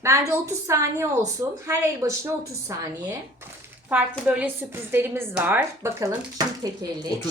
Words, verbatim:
Bence otuz saniye olsun. Her el başına otuz saniye. Farklı böyle sürprizlerimiz var. Bakalım kim tek elli. otuz